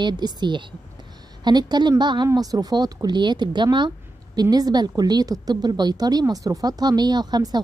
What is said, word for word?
السياحي. هنتكلم بقى عن مصروفات كليات الجامعة. بالنسبة لكلية الطب البيطري مصروفاتها مية وخمسة